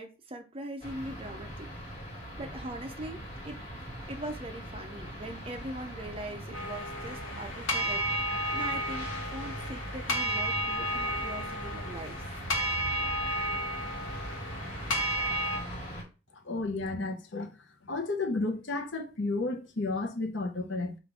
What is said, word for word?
surprisingly dramatic. But honestly, it it was very funny when everyone realized it was just artificial. And I think phones secretly love creating chaos in our lives. Oh, yeah, that's true. Also, the group chats are pure chaos with autocorrect.